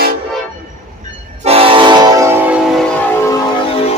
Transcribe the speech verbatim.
(no speech)